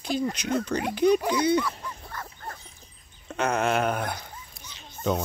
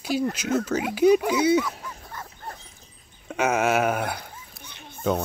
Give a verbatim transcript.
Can chew pretty good, girl. Ah. Uh,